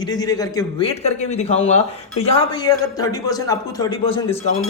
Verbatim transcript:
धीरे धीरे करके वेट करके भी दिखाऊंगा। तो यहाँ पे ये अगर थर्टी परसेंट आपको थर्टी परसेंट डिस्काउंट